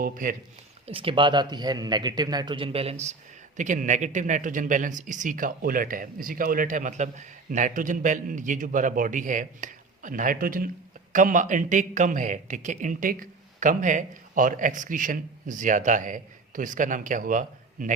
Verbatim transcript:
तो फिर इसके बाद आती है नेगेटिव नाइट्रोजन बैलेंस। देखिए नेगेटिव नाइट्रोजन बैलेंस इसी का उलट है, इसी का उलट है मतलब नाइट्रोजन बैलेंस, ये जो बड़ा बॉडी है नाइट्रोजन कम, इनटेक कम है, ठीक है, इनटेक कम है और एक्सक्रीशन ज़्यादा है, तो इसका नाम क्या हुआ,